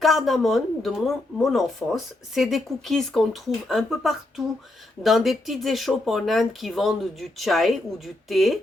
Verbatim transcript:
cardamone de mon, mon enfance. C'est des cookies qu'on trouve un peu partout dans des petites échoppes en Inde qui vendent du chai ou du thé.